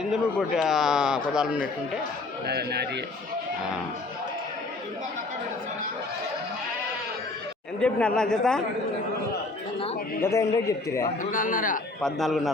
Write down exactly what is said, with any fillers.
ఎందుకు పదాలు ఉన్నట్టుంటే ఎంత చెప్పినారు నా జత జత ఏం రేట్ చెప్తారా పద్నాలుగున్నర